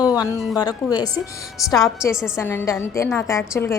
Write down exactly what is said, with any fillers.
One వరకు వేసి stop చేసేసానండి. అంతే. నాకు యాక్చువల్గా